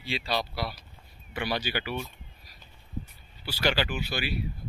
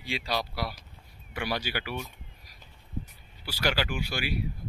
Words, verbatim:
ये था आपका ब्रह्मा जी का टूर, पुष्कर का टूर सॉरी।